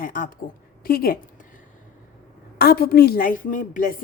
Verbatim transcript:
है आपको, ठीक है। आप अपनी लाइफ में ब्लेसिंग